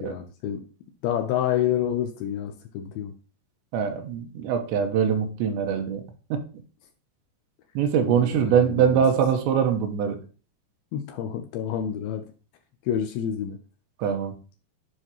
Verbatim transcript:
Ya sen daha daha eğlen olursun ya, sıkıntı yok. Ha, yok ya, böyle mutluyum herhalde ya. Neyse, konuşuruz. Ben ben daha sana sorarım bunları. Tamam, tamamdır abi. Görüşürüz yine. Tamam.